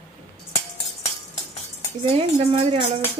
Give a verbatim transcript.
இதே இந்த மாதிரி அளவுக்கு